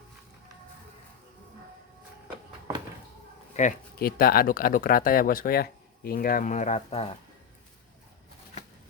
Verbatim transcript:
Oke, kita aduk-aduk rata ya bosku ya, hingga merata.